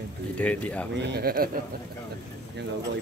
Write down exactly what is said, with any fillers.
Gì thế đi ảo.